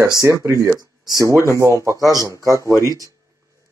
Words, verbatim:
Всем привет! Сегодня мы вам покажем, как варить